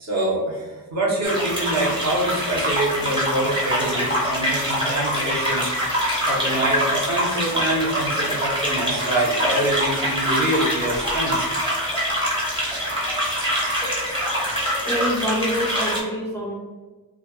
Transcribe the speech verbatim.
So, what's your opinion? Like, how does specific role strategy and manipulation of the life of conscious management of happiness, like elevating really your strength? There is valuable strategy from